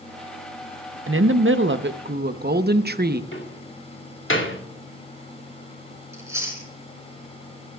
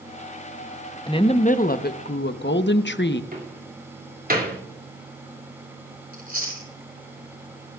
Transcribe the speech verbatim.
and in the middle of it grew a golden tree.